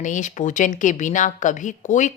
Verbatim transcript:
गणेश पूजन के बिना कभी कोई